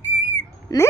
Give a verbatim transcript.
Ne?